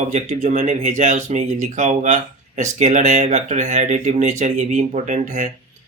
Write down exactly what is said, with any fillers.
Objective जो मैंने भेजा है उसमें ये लिखा होगा, स्केलर है, वेक्टर है, एडिटिव नेचर, ये भी इम्पोर्टेंट है।